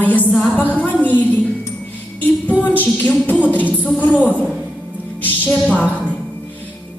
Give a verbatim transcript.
А запах ванілі, і пончики в пудрі цукрові. Ще пахне